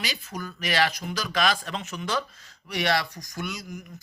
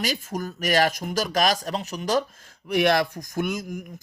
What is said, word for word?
আমি ফুল সুন্দর গাছ এবং সুন্দর ফুল